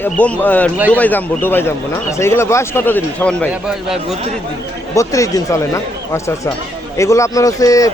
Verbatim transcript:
Dubai jumbo Dubai jumbo না? আচ্ছা, এগুলো বয়স কতদিন শাবান ভাই? বত্রিশ দিন বত্রিশ দিন চলে না? আচ্ছা আচ্ছা, এগুলো আপনার হচ্ছে